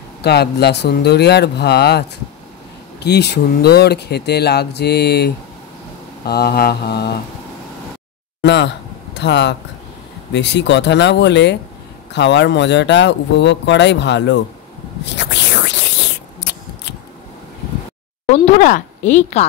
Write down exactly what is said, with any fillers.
কাতলা সুন্দরী আর ভাত কি সুন্দর খেতে লাগছে। আহা হা, না থাক, বেশি কথা না বলে খাওয়ার মজাটা উপভোগ করাই ভালো। বন্ধুরা, এই